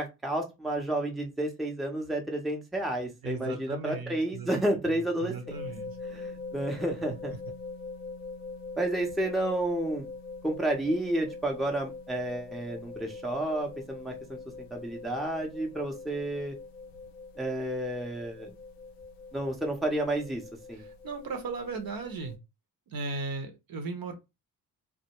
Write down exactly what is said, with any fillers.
calça pra uma jovem de dezesseis anos é trezentos reais. Você imagina para Exatamente, três exa três adolescentes, exatamente. né. Mas aí você não compraria, tipo, agora, eh, num brechó, pensando numa questão de sustentabilidade, pra você, eh, não, você não faria mais isso, assim? Não, pra falar a verdade, eh, eu vim mo